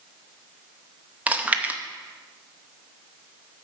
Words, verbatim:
(no speech)